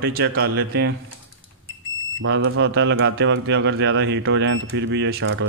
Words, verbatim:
Check कर लेते हैं। बाद दफ़ा होता है लगाते वक्त अगर ज़्यादा हीट हो जाए तो फिर भी ये शॉर्ट हो